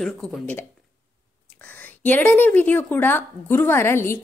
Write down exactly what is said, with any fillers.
ಚುರುಕುಗೊಂಡಿದೆ. ಎರಡನೇ ವಿಡಿಯೋ ಕೂಡ ಗುರುವಾರ ಲೀಕ್